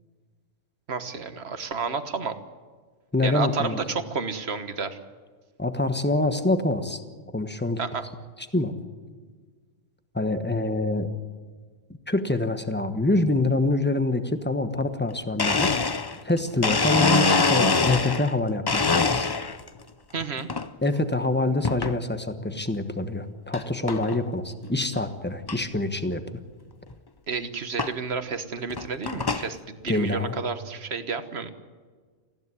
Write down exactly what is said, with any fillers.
Nasıl yani? Şu an atamam. Yani Neden atarım da atamıyorsun? çok komisyon gider. Atarsın ama aslında atamazsın. Komisyon Aa, gitmez. İşte mi? Hani eee, Türkiye'de mesela abi yüz bin liranın üzerindeki tamam para transferleri test yapan E F T havale yapmak zorundasın. hı hı. E F T havalede sadece mesai saatleri içinde yapılabiliyor. Hafta sonu dahi yapamaz. İş saatleri, iş günü içinde yapılıyor. E, iki yüz elli bin lira Fest'in limitine değil mi? Fest bir Değil milyona abi. kadar şey yapmıyor mu?